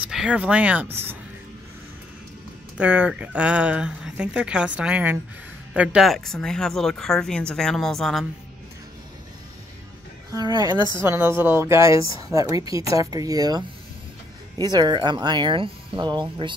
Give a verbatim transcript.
This pair of lamps. They're, uh, I think they're cast iron. They're ducks, and they have little carvings of animals on them. All right, and this is one of those little guys that repeats after you. These are um, iron, little